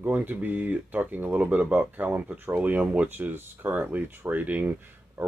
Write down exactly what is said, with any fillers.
Going to be talking a little bit about Callon Petroleum, which is currently trading